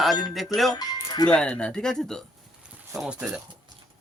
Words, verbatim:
সারাদিন দেখলেও পুরায় না, ঠিক আছে তো? সমস্ত দেখো